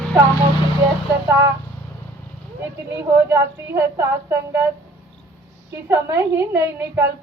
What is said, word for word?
कामों की व्यस्तता इतनी हो जाती है साथ संगत कि समय ही नहीं निकल